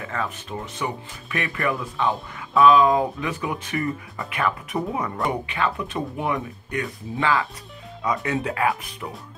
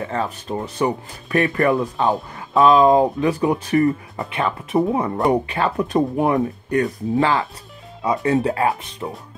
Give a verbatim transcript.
App Store. So PayPal is out. Uh, let's go to a Capital One. Right? So Capital One is not uh, in the App Store.